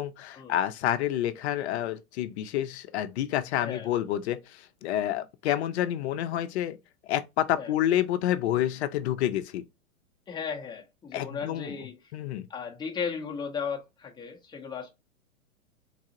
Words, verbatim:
হুম। আ স্যারের লেখার আ যে বিশেষ আ দিক আছে আমি হ্যাঁ, বলব যে, অ্যা কেমন জানি মনে হয় যে এক পাতা হ্যাঁ, পড়লেই বোধহয় বইয়ের সাথে ঢুকে গেছি। হ্যাঁ, হ্যাঁ। যে উনার একদম যেই হুম, হুম। আ ডিটেইল গুলো দেওয়া থাকে সেগুলো আস